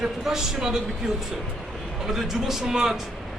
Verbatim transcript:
প্রকাশ্যে মাদক বিক্রি হচ্ছে, আমাদের যুব সমাজ